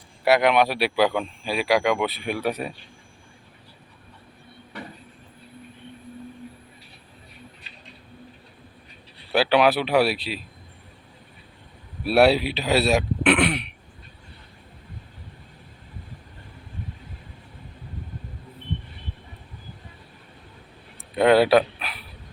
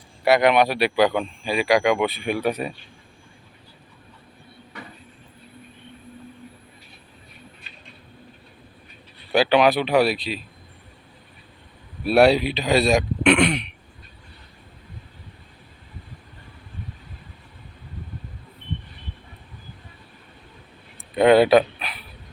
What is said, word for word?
কাকার মাছও দেখবো এখন। এই যে কাকা বসে ফেলতেছে। একটা মাছ উঠাও দেখি, লাইভ হিট হয়ে যাক। একটা